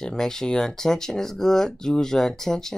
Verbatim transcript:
Make sure your intention is good. Use your intention.